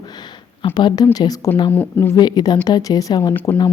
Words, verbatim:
అపార్థం చేసుకున్నాము. నువ్వే ఇదంతా చేశావనుకున్నాము.